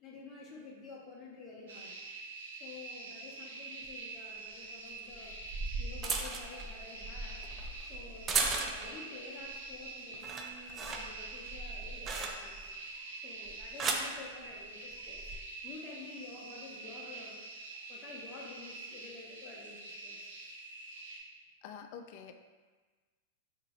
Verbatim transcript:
and you know I should hit the opponent really hard. So that is something which is uh, that is one of the you know motives that I have. So we play that sport in the future. So that is my favorite adventure sport. You tell me your what is your uh, what are your beliefs related to adventure sports? Uh, okay.